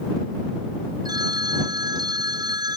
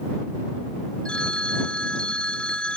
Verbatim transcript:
(no speech)